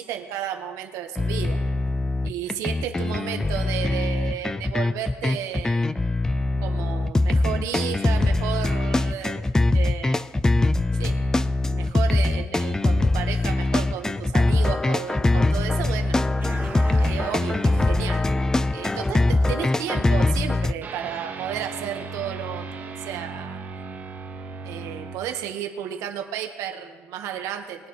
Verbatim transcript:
en cada momento de su vida. Y si este es tu momento de, de, de volverte como mejor hija, mejor, eh, sí, mejor eh, con tu pareja, mejor con tus amigos, con, con todo eso, bueno, eh, obvio, genial. Eh, total, tenés tiempo siempre para poder hacer todo lo otro. O sea, eh, podés seguir publicando paper más adelante en tu